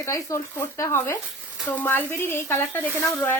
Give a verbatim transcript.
এটাই সোল্ড করতে হবে। তো মালবেরির এই কালারটা দেখে নাও, রয়্যাল